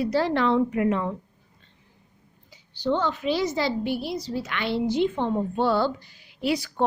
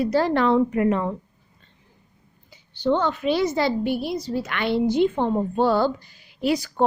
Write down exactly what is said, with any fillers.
with the noun pronoun. So a phrase that begins with ing form of verb is called